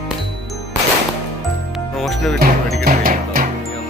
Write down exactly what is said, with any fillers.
പ്രൊമോഷന് വേണ്ടി മേടിക്കേണ്ടി വരും.